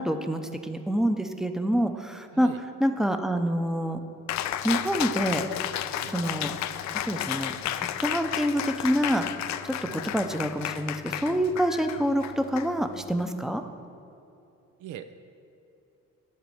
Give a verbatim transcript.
と気持ち的に思うんですけれども、ま、はい。なんかあの、日本で、その、そうですね、ヘッドハンティング的な、ちょっと言葉は違うかもしれないですけど、そういう会社に登録とかはしてますか？いえ。